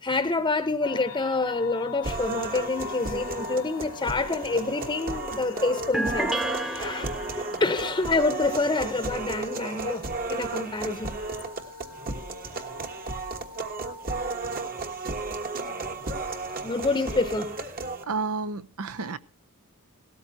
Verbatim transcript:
Hyderabad, you will get a lot of uh, North Indian cuisine, including the chaat and everything. The taste coincides. I would prefer Hyderabad than Bangalore in a comparison. What would you prefer? Um,